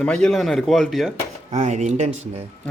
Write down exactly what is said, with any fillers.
இந்த மையெல்லாம் என்ன குவாலிட்டியா? ஆ இது இன்டென்ஸுங்க.